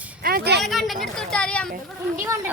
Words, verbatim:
content എടുത്തിട്ട്